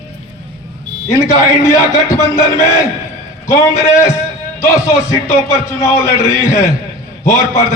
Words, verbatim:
इनका इंडिया गठबंधन में कांग्रेस दो सौ सीटों पर चुनाव लड़ रही है और